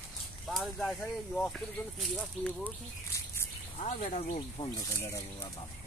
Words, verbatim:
বাড়ি যায় সেই অস্ত্রের জন্য কি শুয়ে পড়ছি। হ্যাঁ বেটা ফোন করতে বেটা বাবা